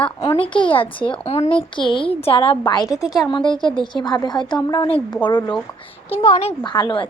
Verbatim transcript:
অনেকেই আছে অনেকেই যারা বাইরে থেকে আমাদেরকে দেখে ভাবে হয়তো আমরা অনেক বড় লোক কিংবা অনেক ভালো আছি।